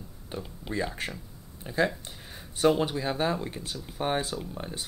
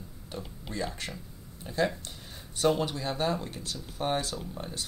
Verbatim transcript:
the reaction. Okay, so once we have that, we can simplify. So minus